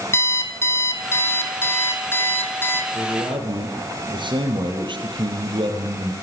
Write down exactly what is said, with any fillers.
They allowed me the same way which the king led him